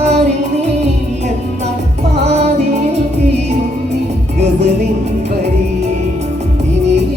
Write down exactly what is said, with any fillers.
പാതിയിൽ തീരും ഗസലിൻ വരി